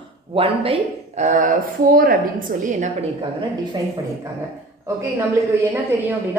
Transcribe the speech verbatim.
one by four அப்படினு சொல்லி என்ன பண்ணிருக்காங்கன்னா டிஃபைன் பண்ணிருக்காங்க. ஓகே, நமக்கு என்ன தெரியும் அப்படினா